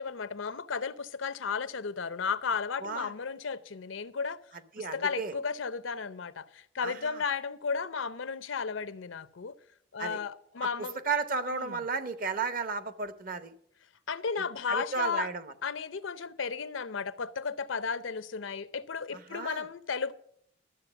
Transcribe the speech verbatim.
అనమాట. మా అమ్మ కథల పుస్తకాలు చాలా చదువుతారు. నాకు ఆ అలవాటు అబ్బా! మా అమ్మ నుంచే వచ్చింది. నేను కూడా అది పుస్తకాలు అందుకే. ఎక్కువగా చదువుతాననమాట. కవిత్వం ఆహా! రాయడం కూడా మా అమ్మ నుంచే అలవడింది నాకు. అది. ఆహ్, ఆ మా అమ్మ పుస్తకాలు చదవడం హ్మ్. వల్ల నీకెలాగా లాభపడుతున్నది? అంటే ఈ నా భాష కవిత్వాలు రాయడం వల్ల? అనేది కొంచెం పెరిగిందనమాట. కొత్త కొత్త పదాలు తెలుస్తున్నాయి. ఇప్పుడు ఇప్పుడు ఆహా! మనం తెలుగు